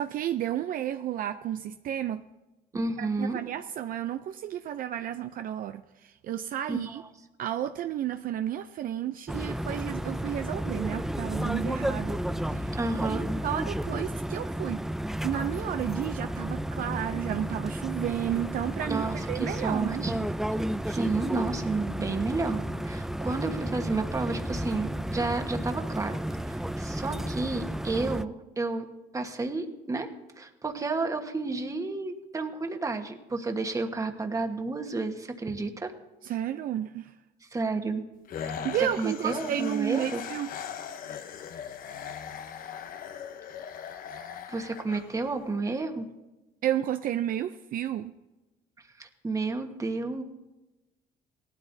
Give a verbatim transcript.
Só que aí deu um erro lá com o sistema, a minha Uhum. avaliação. Aí eu não consegui fazer a avaliação com a hora. Eu saí, Nossa. a outra menina foi na minha frente e aí foi, eu fui resolver, né? O que tava Fala em quanto é de curva, tchau. Só depois que eu fui. Na minha hora de ir já tava claro, já não tava chovendo, então pra Nossa, mim foi bem melhor, né? Sim, nossa, bem melhor. Quando eu fui fazer minha prova, tipo assim, já, já tava claro. Só que eu, eu passei, né? Porque eu, eu fingi tranquilidade. Porque eu deixei o carro apagar duas vezes, você acredita? Sério? Sério. Você eu cometeu gostei no erro? Você cometeu algum erro? Eu encostei no meio fio. Meu Deus.